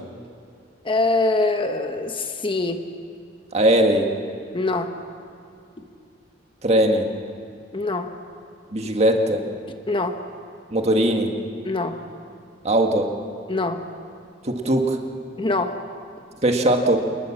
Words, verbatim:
Eh, sì, Aerei, no, treni, no, biciclette, no, motorini, no, auto, no, tuk-tuk, no. Space Shuttle.